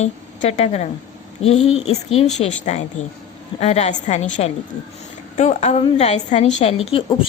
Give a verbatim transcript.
चटक रंग, यही इसकी विशेषताएं थी राजस्थानी शैली की। तो अब हम राजस्थानी शैली की उप